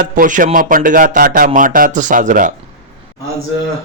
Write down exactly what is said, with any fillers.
पोषम्मा पंडगा ताटा माटात साजरा। आज